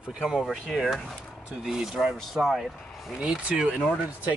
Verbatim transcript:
If we come over here to the driver's side, we need to, in order to take